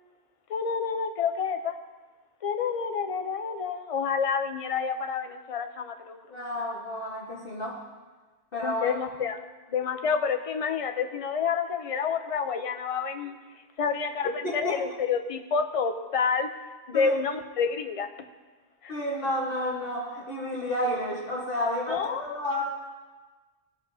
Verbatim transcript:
Creo que es esa. Ojalá viniera ya para Venezuela, chama, te lo juro. No, no, que sí, no. Pero no, demasiado, demasiado, pero es que imagínate, si no dejaron que viniera Borra Guayana, va a venir Sabrina Carpenter, el estereotipo total de una mujer gringa. Sí, no, no, no. Y Billie Eilish, o sea, dime ¿no?